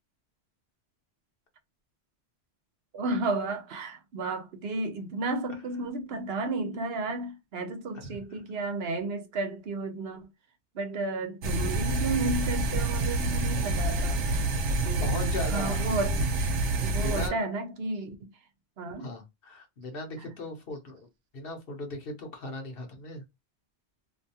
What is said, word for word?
वाह वाह। बाप रे, इतना सब कुछ मुझे पता नहीं था यार। मैं तो सोच रही थी कि यार मैं मिस करती हूँ इतना, बट तुम भी इतना मिस करते हो मुझे नहीं पता था। तो बहुत ज्यादा। हाँ, वो वो बिना होता है ना कि हाँ। हाँ, बिना देखे तो फोटो बिना फोटो देखे तो खाना नहीं खाता मैं।